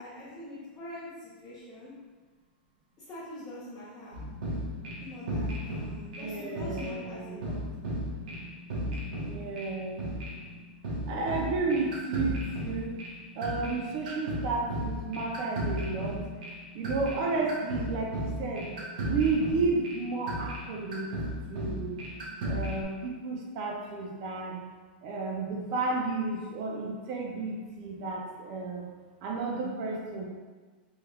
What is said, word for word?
I, I think with current situation, status does matter more than um, just just work as a work. Yeah, I agree with you too. Um, social status matters a lot. You know, honestly, like you said, we give more accolades to um, people's status than um, the values or integrity that uh, another person